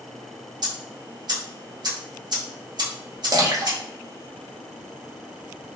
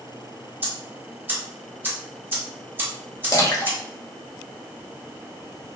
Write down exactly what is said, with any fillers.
(no speech)